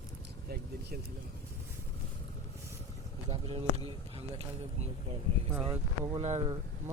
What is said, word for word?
একদিন খেলছিলাম জাবিরের মুরগি ঠান্ডা ঠান্ডা বড় বড় হয়ে গেছে।